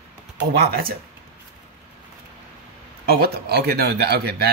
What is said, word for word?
Oh wow, that's a. Oh what the? Okay, no, that, okay that.